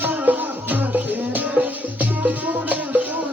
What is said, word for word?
(no speech)